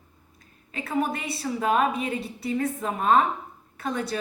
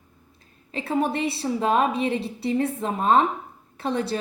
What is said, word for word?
Accommodation'da bir yere gittiğimiz zaman kalacağımız